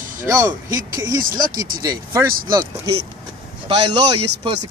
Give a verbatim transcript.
Yeah. Yo, he he's lucky today. First, look, he by law you're supposed to